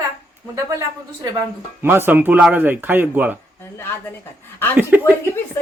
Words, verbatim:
मग डबल आपण दुसरे बांधू. मग संपू लागा जाईल. खा एक गोळा. आमची पोरगी